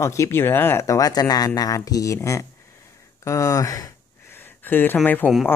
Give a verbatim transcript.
ออกคลิปอยู่แล้วแหละแต่ว่าจะนานๆทีนะฮะก็คือทำไมผม